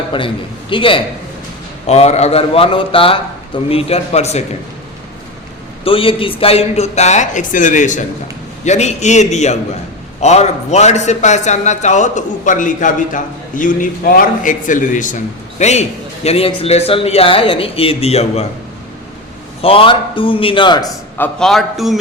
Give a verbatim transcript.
पढ़ेंगे, ठीक है। और अगर वन होता तो मीटर पर सेकेंड, तो ये किसका यूनिट होता है? एक्सेलरेशन का, यानी ए दिया हुआ है। और वर्ड से पहचानना चाहो तो ऊपर लिखा भी था यूनिफॉर्म एक्सेलरेशन, नहीं, यानी एक्सेलरेशन लिया है यानी ए दिया हुआ। फॉर टू मिनट्स, अब फॉर टू